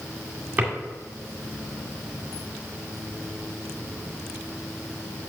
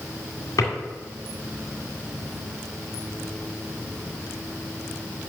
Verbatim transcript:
(no speech)